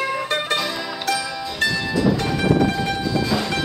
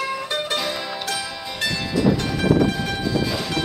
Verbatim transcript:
(no speech)